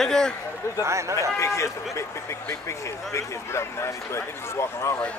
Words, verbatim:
Nigga. I ain't know that. Big hits, big, big, big, big, big hits, big hits. Without ninety, but niggas just walking around right now.